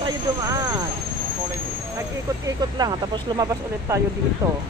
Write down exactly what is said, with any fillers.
Tayo dumaan. Nag-ikot-ikot lang tapos lumabas ulit tayo dito.